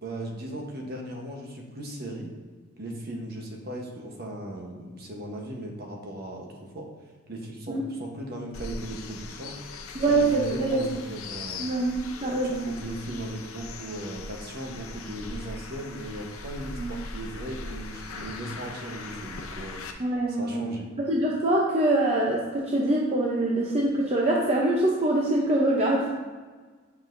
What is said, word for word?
Bah, disons que dernièrement, je suis plus série. Les films, je sais pas, est-ce que, enfin, c'est mon avis, mais par rapport à autrefois, les films sont, sont plus de la même qualité de production. Ouais, c'est vrai. C'est-à-dire, euh, Ouais, t'as tu raison. trouves des films avec beaucoup euh, d'action, beaucoup de mise en scène, et il n'y a pas une histoire qui est vraie, une, une leçon à tirer du film. Donc, euh, Ouais, ça a ouais. changé. Bah, figure-toi que euh, ce que tu dis pour les films que tu regardes, c'est la même chose pour les films que je regarde.